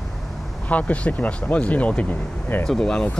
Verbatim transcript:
把握してきました。機能的に、ええ、ちょっとあの